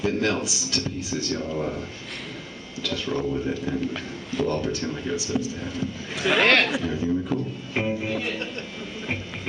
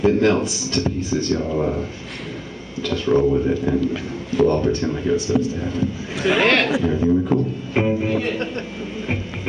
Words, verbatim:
it melts to pieces, y'all uh, just roll with it, and we'll all pretend like it was supposed to happen. Yeah. Everything will be cool.